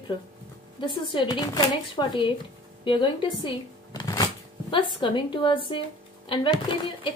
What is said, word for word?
This is your reading for next forty-eight. We are going to see what's coming towards you and what can you expect.